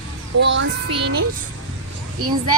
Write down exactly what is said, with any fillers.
Once finished, insert